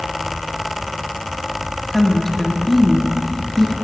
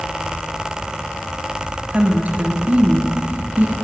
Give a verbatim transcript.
Hamilton Beanie.